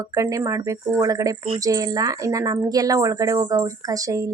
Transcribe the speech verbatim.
ಒಕ್ಕಣೆ ಮಾಡಬೇಕು ಒಳಗಡೆ ಪೂಜೆ ಎಲ್ಲ ಇನ್ನು ನಮಗೆಲ್ಲ ಒಳಗಡೆ ಹೋಗೋ ಅವಕಾಶ ಇಲ್ಲ.